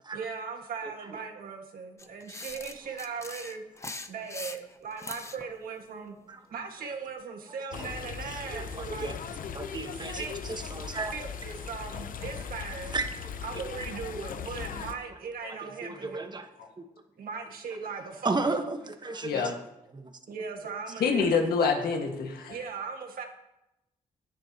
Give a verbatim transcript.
Yeah, I'm filing bankruptcy. And shit, his shit already bad. Like, my credit went from, my shit went from seven ninety-nine to like six fifty something this time. I'm gonna redo it. But Mike, it ain't no helping. Mike shit like a phone. Yeah. Yeah, so I'm gonna, he need a new identity. Yeah, I'm gonna file.